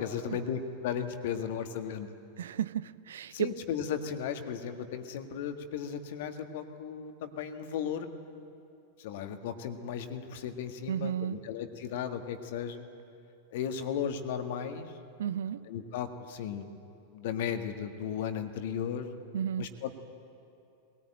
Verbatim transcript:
Essas também têm que dar em despesa no orçamento. Sim, E despesas adicionais, por exemplo, eu tenho sempre despesas adicionais, eu coloco também um valor, sei lá, eu coloco sempre mais vinte por cento em cima, como uhum, eletricidade ou o que é que seja. A esses valores normais, eu uhum, tenho o cálculo, sim, da média de do ano anterior, mas uhum. pode